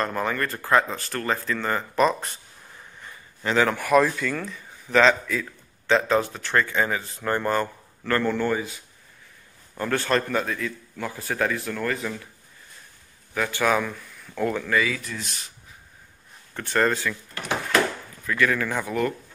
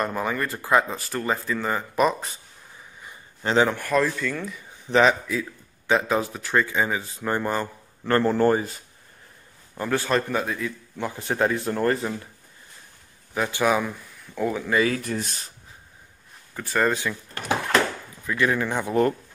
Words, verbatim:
in my language, the crap that's still left in the box. And then I'm hoping that it that does the trick and there's no more no more noise. I'm just hoping that it, it like I said, that is the noise, and that um, all it needs is good servicing. If we get in and have a look.